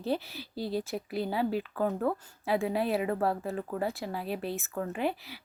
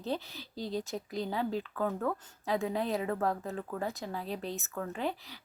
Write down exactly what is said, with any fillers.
ಹೀಗೆ ಹೀಗೆ ಚಕ್ಲಿನ ಬಿಟ್ಕೊಂಡು ಅದನ್ನು ಎರಡು ಭಾಗದಲ್ಲೂ ಕೂಡ ಚೆನ್ನಾಗಿ ಬೇಯಿಸ್ಕೊಂಡ್ರೆ